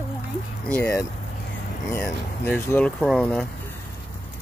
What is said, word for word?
one. Yeah. Yeah. There's little Corona.